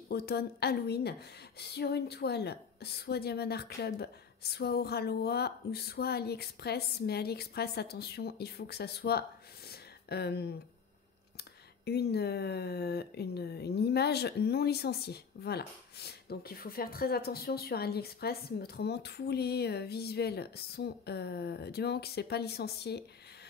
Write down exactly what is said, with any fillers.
automne Halloween sur une toile, soit Diamond Art Club, soit Oraloa ou soit AliExpress. Mais AliExpress, attention, il faut que ça soit euh, une, euh, une, une image non licenciée. Voilà. Donc il faut faire très attention sur AliExpress, mais autrement tous les euh, visuels sont, euh, du moment que c'est pas licencié,